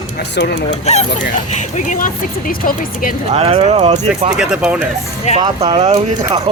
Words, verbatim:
I still don't know what I'm looking at. We can last six of these trophies to get into the bonus. I don't know. Six to get the bonus. Yeah.